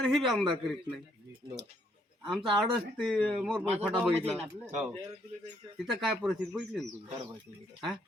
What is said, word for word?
हे B आमदार करीत नाही. आमचा आडच ते मोरपंख खोटा बघितला तिथं काय परिस्थिती बघितली ना तुम्ही.